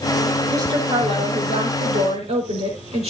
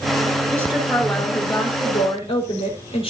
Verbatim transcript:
Mister Carlyle had gone to the door and opened it, and